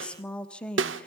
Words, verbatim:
small change